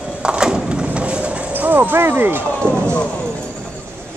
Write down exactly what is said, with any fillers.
Oh, baby!